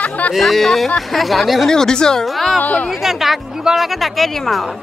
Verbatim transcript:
এই জানি শুনি সুধিছো আৰু খুৰীকে ডাক দিব লাগে তাকে দিম আৰু